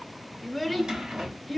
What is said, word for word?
You ready?